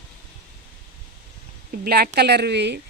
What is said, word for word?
black కలర్వి